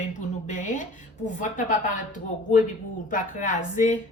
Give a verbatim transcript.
pour nous baigner, pour votre pas paraître trop gros et puis pour pas craser